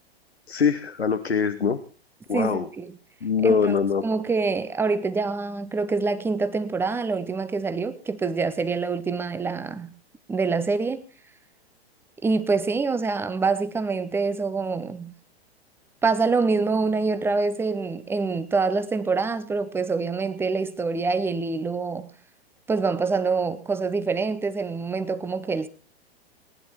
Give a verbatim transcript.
Sí, a lo que es, ¿no? Sí, sí, Wow. sí. No, no, Entonces, no. como que ahorita ya creo que es la quinta temporada, la última que salió, que pues ya sería la última de la, de la serie. Y pues sí, o sea, básicamente eso como pasa lo mismo una y otra vez en, en todas las temporadas, pero pues obviamente la historia y el hilo pues van pasando cosas diferentes. En un momento como que él